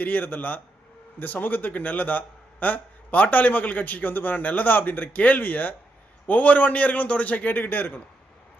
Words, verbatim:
தெரியறதெல்லாம் இந்த சமூகத்துக்கு நல்லதா? பாட்டாளி மக்கள் கட்சிக்கு வந்து நல்லதா அப்படின்ற கேள்வியை ஒவ்வொரு வன்னியர்களும் தொடர்ச்சியாக கேட்டுக்கிட்டே இருக்கணும்.